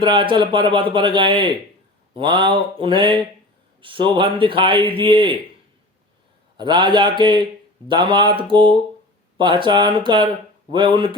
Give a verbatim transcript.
इंद्राचल पर्वत पर गए, वहां उन्हें शोभन दिखाई दिए। राजा के दामाद को पहचान कर वे उनके